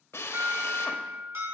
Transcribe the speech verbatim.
(no speech)